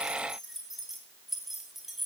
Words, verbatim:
(no speech)